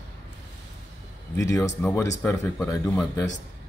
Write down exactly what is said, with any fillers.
videos. Nobody's perfect, but I do my best